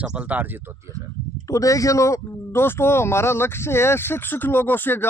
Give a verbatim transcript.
सफलता अर्जित होती है सर। तो देखिए लो दोस्तों, हमारा लक्ष्य है शिक्षक लोगों से